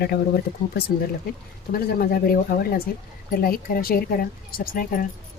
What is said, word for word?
पराठाबरोबर तर खूपच सुंदर लागेल. तुम्हाला जर माझा व्हिडिओ आवडला असेल तर लाईक करा, शेअर करा, सबस्क्राईब करा.